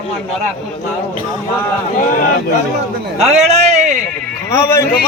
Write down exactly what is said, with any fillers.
Nara